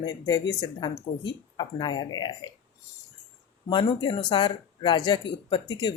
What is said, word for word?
में दैवीय सिद्धांत को ही अपनाया गया है। मनु के अनुसार राजा की उत्पत्ति के